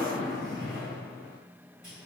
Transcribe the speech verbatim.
(no speech)